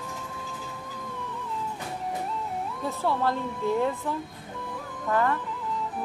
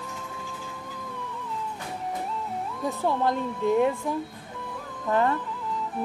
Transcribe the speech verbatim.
Pessoal, uma lindeza, tá?